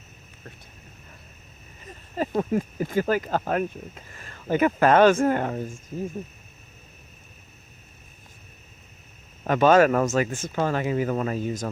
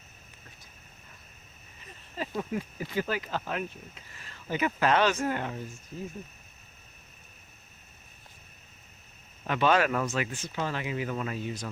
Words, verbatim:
It'd be like a hundred, like a thousand hours. Jesus. I bought it and I was like, this is probably not gonna be the one I use on